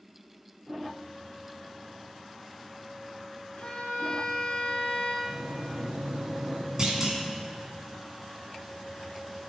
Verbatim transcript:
(no speech)